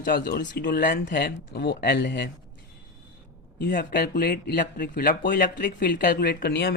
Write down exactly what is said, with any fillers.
Charge और इसकी जो लेंथ है वो एल है। You have calculate electric field. आपको इलेक्ट्रिक फील्ड कैलकुलेट करनी है।